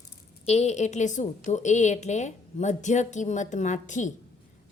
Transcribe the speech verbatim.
એ એટલે શું? તો એ એટલે મધ્ય કિંમતમાંથી